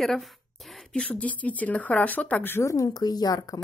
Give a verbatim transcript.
Пишут действительно хорошо, так жирненько и ярко.